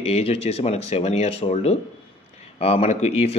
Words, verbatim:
Age వచ్చేసి మనకు seven years old. మనకు ఈ